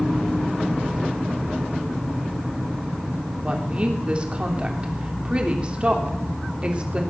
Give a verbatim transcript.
What means this conduct? Prithee stop, exclaimed